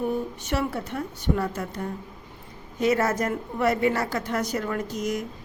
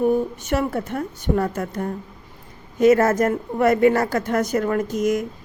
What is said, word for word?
वो स्वयं कथा सुनाता था। हे राजन, वह बिना कथा श्रवण किए